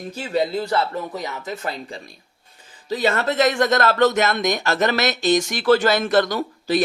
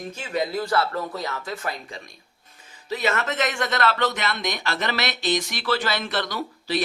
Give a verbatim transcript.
इनकी वैल्यूज आप लोगों को यहाँ पे फाइंड करनी है। तो यहाँ पे गाइस अगर आप लोग ध्यान दें, अगर मैं ए सी को ज्वाइन कर दूं तो